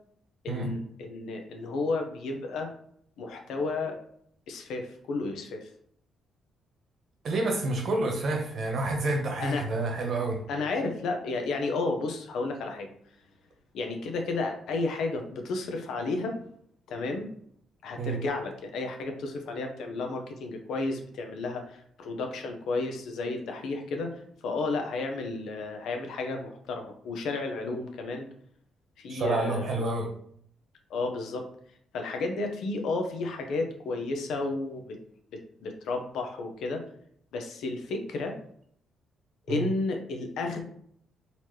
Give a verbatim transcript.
إن إمم. إن إن هو بيبقى محتوى إسفاف، كلّه إسفاف. ليه بس مش كلّه إسفاف، يعني واحد زي الدحّيح أنا ده حلو أوي. أنا عارف لأ، ي يعني آه بُص هاقول لك على حاجة، يعني كده، كده أي حاجة بتصرف عليها تمام، إمم. هترجع لك، يعني أي حاجة بتصرف عليها بتعمل لها marketing كويس، بتعمل لها production كويس زي الدحّيح كده، فآه لأ هيعمل هيعمل حاجة محترمة، وشارع العلوم كمان في شارع العلوم حلو أوي. آه بالضبط، فالحاجات ديّة في آه في حاجات كويسة وبت بت بتربّح وكده، بس الفكرة إمم. إن الأغ